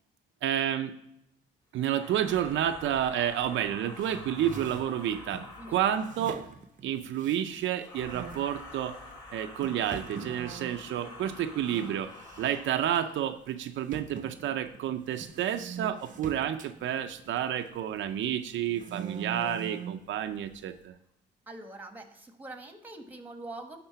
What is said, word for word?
Ehm, nella tua giornata, ehm, o meglio, nel tuo equilibrio lavoro-vita, quanto influisce il rapporto, ehm, con gli altri? Cioè, nel senso, questo equilibrio l'hai tarato principalmente per stare con te stessa, oppure anche per stare con amici, familiari, compagni, eccetera? Allora, beh, sicuramente in primo luogo